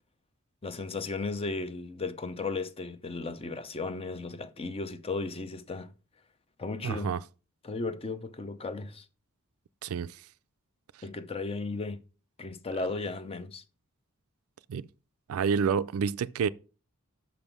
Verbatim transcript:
Las sensaciones del, del control este, de las vibraciones, los gatillos y todo, y sí, sí está, está muy chido. Ajá, Está divertido porque locales. sí, El que trae ahí de preinstalado ya al menos. sí. Ahí lo, ¿viste que